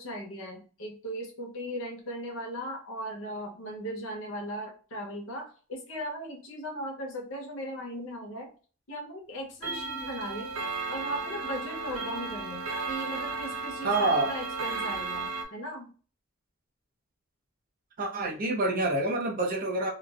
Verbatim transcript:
Idea है। एक तो ये स्कूटी रेंट करने वाला और अ, मंदिर जाने वाला ट्रैवल का। इसके अलावा एक चीज हम और कर सकते हैं जो मेरे माइंड में आ रहा है कि हम एक एक्सेल शीट बना लें और वहां पे ना बजट नोट डाउन कर लें कि मतलब किस किस चीज का हाँ, कितना एक्सपेंस आएगा, है ना। हाँ, ये बढ़िया रहेगा, मतलब बजट वगैरह